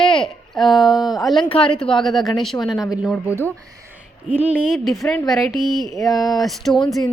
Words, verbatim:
ಅಲಂಕಾರಿತವಾಗದ ಗಣೇಶವನ್ನು ನಾವಿಲ್ಲಿ ನೋಡ್ಬೋದು. ಇಲ್ಲಿ ಡಿಫ್ರೆಂಟ್ ವೆರೈಟಿ ಸ್ಟೋನ್ಸ್ ಇನ್